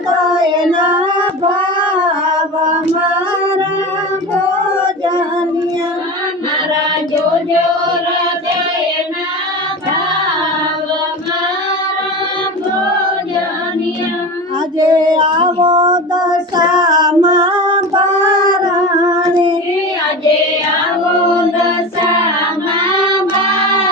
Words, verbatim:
તો એના ભાવ મારા ભોજનિયા મારા જોજો રાજા એના ભાવ મારા ભોજનિયા આજે આવો દશામાં બારણે આજે આવો દશા